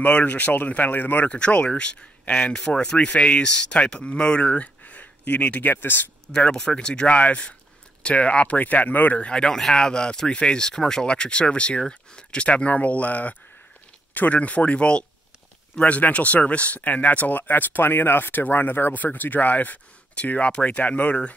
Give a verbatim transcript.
Motors are sold independently of the motor controllers, and for a three-phase type motor, you need to get this variable frequency drive to operate that motor. I don't have a three-phase commercial electric service here. I just have normal uh, two hundred forty volt residential service, and that's a, that's plenty enough to run a variable frequency drive to operate that motor.